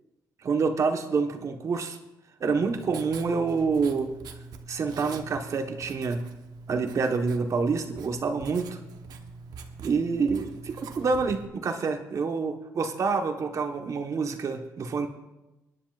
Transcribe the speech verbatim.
quando eu estava estudando para o concurso, era muito comum eu sentar num café que tinha ali perto da Avenida Paulista, que eu gostava muito, e ficar estudando ali no café. Eu gostava, eu colocava uma música no fone